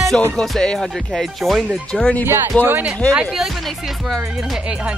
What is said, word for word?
so close to eight hundred K. Join the journey yeah, before join we it. hit I it. I feel like when they see us, we're already gonna hit eight hundred.